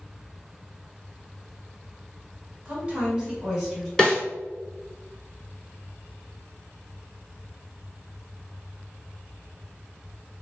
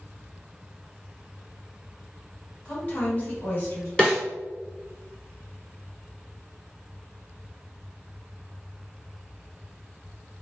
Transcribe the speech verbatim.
Sometimes the oysters.